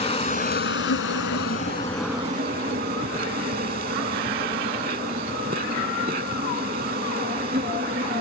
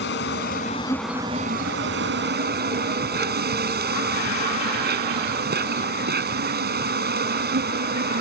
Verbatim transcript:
(no speech)